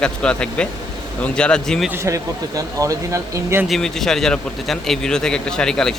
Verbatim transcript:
কাজ করা থাকবে। এবং যারা জিমিচু শাড়ি পরতে চান, অরিজিনাল ইন্ডিয়ান জিমিচু শাড়ি যারা পরতে চান, এই ভিডিও থেকে একটা শাড়ি কালেকশন